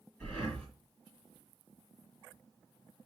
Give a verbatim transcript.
(no speech)